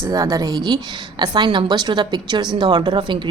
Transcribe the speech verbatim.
ज़्यादा रहेगी। Assign numbers to the pictures in the order of increase